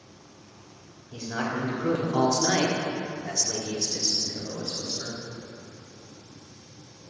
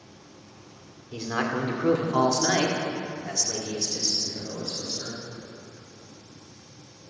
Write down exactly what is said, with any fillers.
He's not going to croon Paul's knight, as Lady Eustace interposed, whispered.